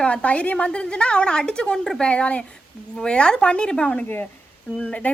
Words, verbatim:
தைரியம் வந்துருந்துச்சுன்னா அவனை அடிச்சு கொண்டிருப்பேன், ஏதாவது பண்ணிருப்பேன் அவனுக்கு.